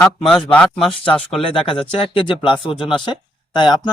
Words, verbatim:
সাত মাস বা আট মাস চাষ করলে দেখা যাচ্ছে এক কেজি প্লাস ওজন আসে। তাই আপনার